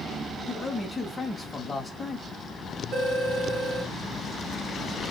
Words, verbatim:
You owe me two francs from last night.